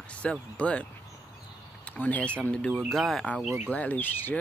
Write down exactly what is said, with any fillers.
self, but when it has something to do with God, I will gladly share